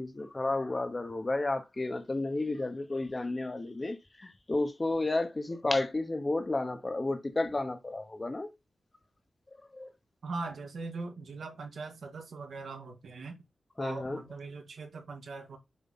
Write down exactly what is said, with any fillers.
इसमें खड़ा हुआ अगर होगा या आपके मतलब नहीं भी घर में कोई जानने वाले में, तो उसको यार किसी पार्टी से वोट लाना पड़ा, वो टिकट लाना पड़ा होगा ना। हाँ, जैसे जो जिला पंचायत सदस्य वगैरह होते हैं, हाँ और हाँ। मतलब ये जो क्षेत्र पंचायत